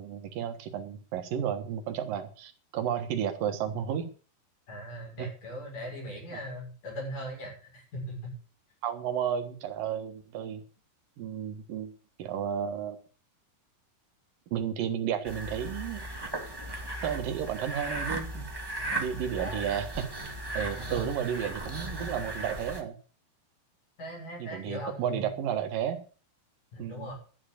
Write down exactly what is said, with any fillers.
này kia đâu, chỉ cần khỏe xíu rồi, nhưng mà quan trọng là có body đẹp rồi sống mũi. À đẹp kiểu để đi biển à, tự tin hơn ấy nha. Ông ông ơi, trời ơi, tôi ừm, ừm, kiểu ờ, mình thì mình đẹp thì mình thấy thôi, mình thấy yêu bản thân thôi chứ đi đi biển thì à, ừ, ừ đúng rồi, đi biển thì cũng cũng là một lợi thế mà. thế thế Đi thế biển thì kiểu có ông. body đẹp cũng là lợi thế. Ừ, Ừ. đúng rồi.